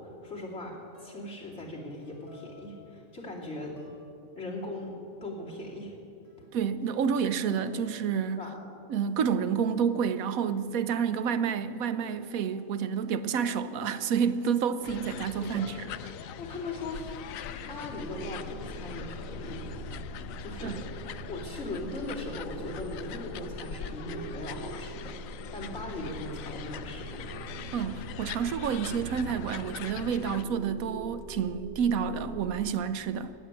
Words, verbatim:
说实话，轻食在这里面也不便宜，就感觉人工都不便宜。对，那欧洲也是的，就是嗯、呃，各种人工都贵，然后再加上一个外卖外卖费，我简直都点不下手了，所以都都自己在家做饭吃了。哎，他们说巴黎的外国餐也可以，就是我去伦敦的时候，我觉得伦敦的中餐是比纽约要好吃的，但巴黎的中餐我没有吃过。嗯，我尝试过一些川菜馆，我觉得味道做的都挺地道的，我蛮喜欢吃的。